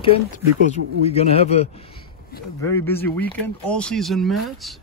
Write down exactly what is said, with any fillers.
Because we're gonna have a, a very busy weekend. All season mats.